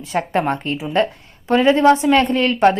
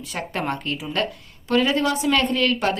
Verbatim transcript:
ശക്തമാക്കിയിട്ടുണ്ട്. പുനരധിവാസ മേഖലയിൽ